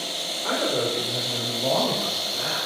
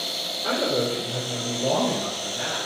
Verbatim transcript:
I don't know if it has any long enough for that.